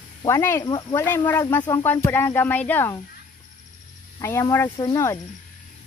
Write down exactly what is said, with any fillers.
Walay walay murag mas wangkuan pud ang gamay dong. Aya murag sunod.